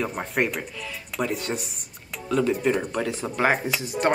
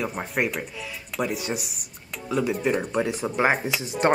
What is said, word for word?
of my favorite, but it's just a little bit bitter. But it's a black, this is dark.